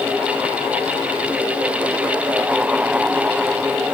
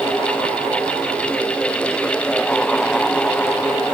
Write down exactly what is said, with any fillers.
(no speech)